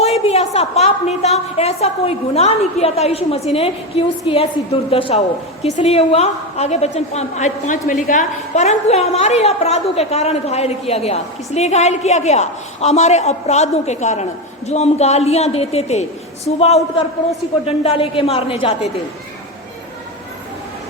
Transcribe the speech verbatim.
कोई भी ऐसा पाप नहीं था, ऐसा कोई गुनाह नहीं किया था यीशु मसीह ने कि उसकी ऐसी दुर्दशा हो। किस लिए हुआ? आगे वचन आज पांच में लिखा, परंतु हमारे अपराधों के कारण घायल किया गया। किस लिए घायल किया गया? हमारे अपराधों के कारण। जो हम गालियां देते थे, सुबह उठकर पड़ोसी को डंडा लेके मारने जाते थे,